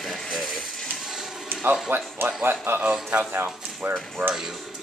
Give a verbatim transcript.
Okay. Oh, what, what, what? Uh-oh, Tao Tao. Where, where are you?